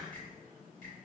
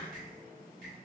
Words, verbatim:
(no speech)